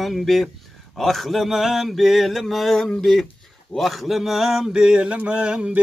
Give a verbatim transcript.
bir, aklımın bilmem bir, vaklımın bilmem bir.